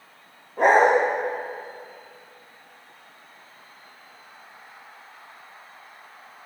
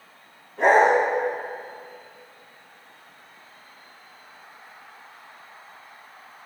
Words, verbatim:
(no speech)